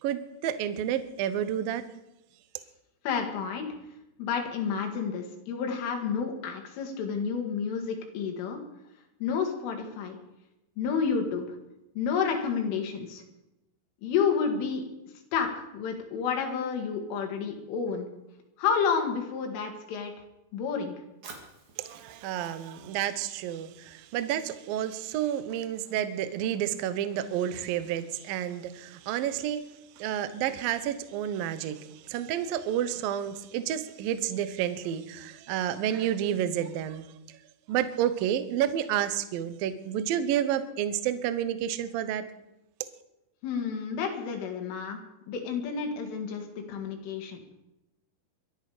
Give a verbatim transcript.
Could the internet ever do that? Fair point. But imagine this, you would have no access to the new music either. No Spotify, no YouTube, no recommendations. You would be stuck with whatever you already own. How long before that's get boring? Um, that's true. But that also means that the- rediscovering the old favorites, and honestly, uh, that has its own magic. Sometimes the old songs it just hits differently uh, when you revisit them. But okay, let me ask you, like, would you give up instant communication for that? Hmm, that's the dilemma. The internet isn't just the communication.